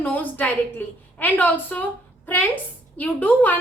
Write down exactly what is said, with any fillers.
nose directly. And also friends, you do one